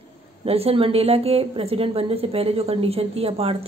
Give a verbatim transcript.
Nelson Mandela के president बनने से पहले जो कंडीशन थी अपार थी।